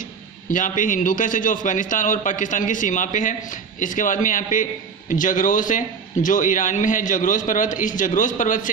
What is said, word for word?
यहाँ पे हिंदुकुश है जो अफ़गानिस्तान और पाकिस्तान की सीमा पे है। इसके बाद में यहाँ पे जगरोस है जो ईरान में है, जगरोस पर्वत। इस जगरोस पर्वत से